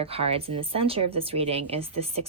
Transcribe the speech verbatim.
cards in the center of this reading is the Six